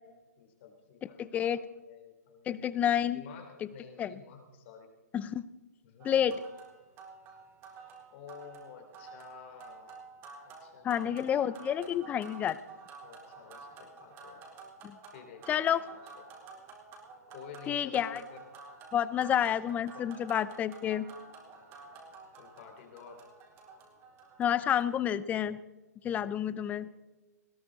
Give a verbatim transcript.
Tick tick eight, tick tick nine, tick tick ten. Plate ओ अच्छा अच्छा खाने के लिए होती है लेकिन खाई नहीं जाती। चलो ठीक है, बहुत मजा आया तुम्हारे तुमसे बात करके। हाँ शाम को मिलते हैं, खिला दूंगी तुम्हें।